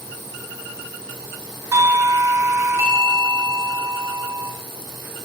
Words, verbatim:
(no speech)